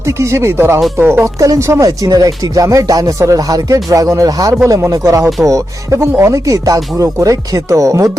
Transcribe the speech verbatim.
প্রতীক হিসেবেই ধরা হতো। তৎকালীন সময়ে চীনের একটি গ্রামে ডাইনোসরের হাড়কে ড্রাগনের হাড় বলে মনে করা হতো এবং অনেকেই তা গুঁড়ো করে খেত।